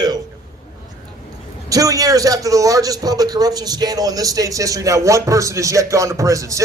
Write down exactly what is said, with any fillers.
Two years after the largest public corruption scandal in this state's history, now one person has yet gone to prison.